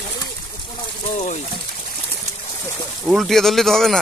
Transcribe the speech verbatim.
উল্টিয়ে ধরলে তো হবে না।